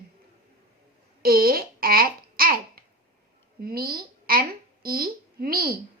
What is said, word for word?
A at at. Me, M E me.